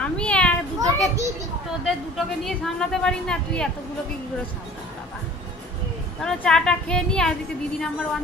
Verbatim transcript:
আমি এক দুটোকে তোদের দুটোকে নিয়ে সামলাতে পারি না, তুই এতগুলোকে কি করে সামলাবি বাবা। তাহলে চাটা খেয়ে নি আর এদিকে দিদি নাম্বার ওয়ান